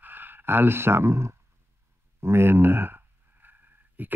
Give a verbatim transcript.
alle sammen. Men øh,